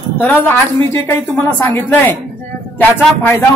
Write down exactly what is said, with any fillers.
तर आज मी जे काही तुम्हाला सांगितलंय त्याचा फायदा